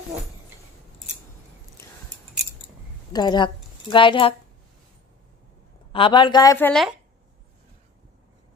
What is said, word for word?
গায়ে ঢাক, গায়ে ঢাক, আবার গায়ে ফেলে,